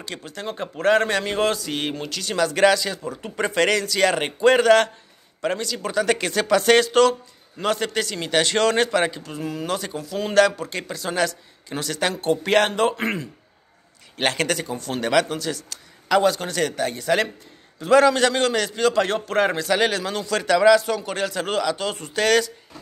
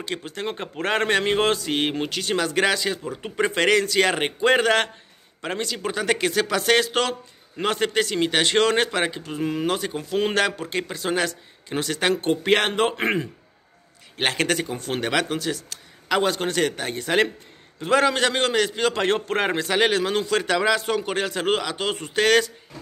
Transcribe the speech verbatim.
porque pues tengo que apurarme, amigos, y muchísimas gracias por tu preferencia. Recuerda, para mí es importante que sepas esto, no aceptes imitaciones para que pues no se confundan, porque hay personas que nos están copiando y la gente se confunde, ¿va? Entonces, aguas con ese detalle, ¿sale? Pues bueno, mis amigos, me despido para yo apurarme, ¿sale? Les mando un fuerte abrazo, un cordial saludo a todos ustedes.